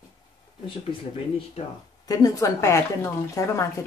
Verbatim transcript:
Das ist ein bisschen wenig da. Dasหนึ่งส่วนแปดจะนมใช้ประมาณสิบ